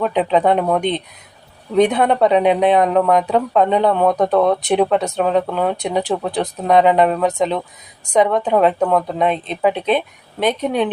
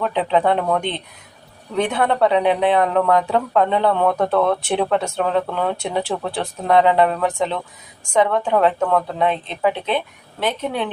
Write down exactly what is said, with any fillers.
కొట్టే ప్రధాని మోదీ విధానపర నిర్ణయాల్లో మాత్రం పన్నుల మోతతో చిరు పరిశ్రమలకు చిన్నచూపు చూస్తున్నారన్న విమర్శలు సర్వత్రా వ్యక్తమవుతున్నాయి. ఇప్పటికే మేక్ ఇన్ ఇండియా